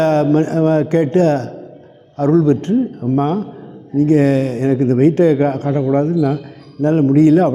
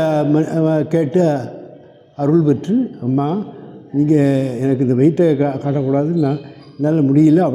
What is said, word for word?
கேட்டு அருள் பெற்று, அம்மா நீங்கள் எனக்கு இந்த வெயிட்டை கா காட்டக்கூடாது, நான் என்னால் முடியல